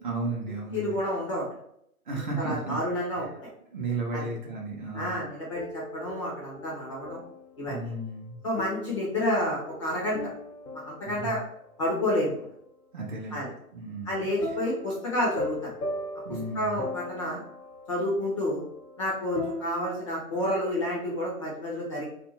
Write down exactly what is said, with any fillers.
అవునండి. అవును. కుర్చీలు గూడా ఉండవక్కడ. చాలా దారుణంగా ఉంటాయి. అది. నిలబడే కానీ. ఆ! ఆ! నిలబడి చెప్పడం, అక్కడంతా నడవడం ఇవన్నీ. హ్మ్. సో, మంచి నిద్ర ఒక అరగంట అంతకంటే హ్మ్. పడుకోలేను కూడా. అదేలెండి. అది. హ్మ్. ఆ లేచిపోయి పుస్తకాలు చదువుతాను. ఆ పుస్తకం హ్మ్. పఠన చదువుకుంటూ నాకు కొంచెం కావాల్సిన కూరలు ఇలాంటివి కూడా మధ్య మధ్యలో తరిగి